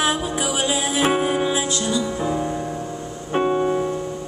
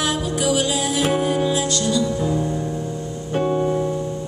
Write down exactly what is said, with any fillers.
I would go ahead and let you know.